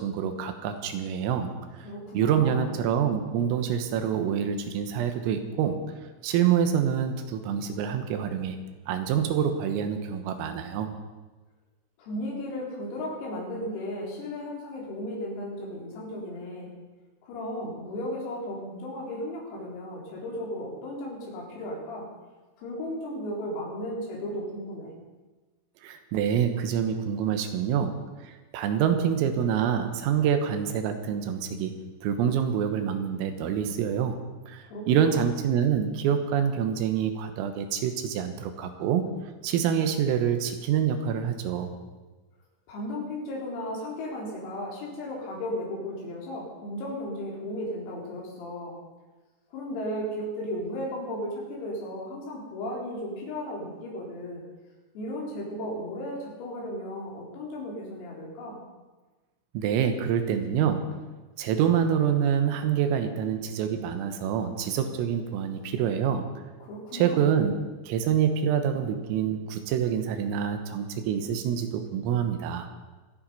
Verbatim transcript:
정도로 각각 중요해요. 유럽연합처럼 공동실사로 오해를 줄인 사례도 있고, 실무에서는 두 방식을 함께 활용해 안정적으로 관리하는 경우가 많아요. 분위기를 부드럽게 만드는 게 신뢰 형성에 도움이 된다는 점이 인상적이네. 그럼 무역에서 더 공정하게 협력하려면 제도적으로 어떤 장치가 필요할까? 불공정 무역을 막는 제도도 궁금해. 네, 그 점이 궁금하시군요. 반덤핑 제도나 상계 관세 같은 정책이 불공정 무역을 막는 데 널리 쓰여요. 이런 그렇구나. 장치는 기업 간 경쟁이 과도하게 치우치지 않도록 하고 시장의 신뢰를 지키는 역할을 하죠. 반덤핑 제도나 상계 관세가 실제로 가격 왜곡을 줄여서 공정 경쟁에 도움이 된다고 들었어. 그런데 기업들이 우회 방법을 찾기도 해서 항상 보완이 좀 필요하다고 느끼거든. 이런 제도가 오래 작동하려면 어떤 점을 개선해야 될까? 네, 그럴 때는요. 제도만으로는 한계가 있다는 지적이 많아서 지속적인 보완이 필요해요. 그렇구나. 최근 개선이 필요하다고 느낀 구체적인 사례나 정책이 있으신지도 궁금합니다.